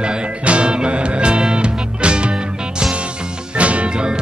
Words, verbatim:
like a man.